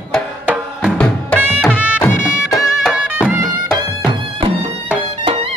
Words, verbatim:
(no speech)